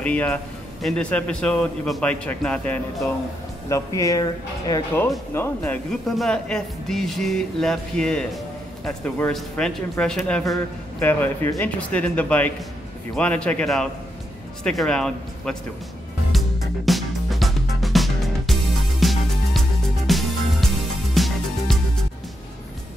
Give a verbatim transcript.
Maria. In this episode, iba-bike check natin itong Lapierre Air Code, no? Na Groupement F D G Lapierre. That's the worst French impression ever. Pero if you're interested in the bike, if you want to check it out, stick around. Let's do it.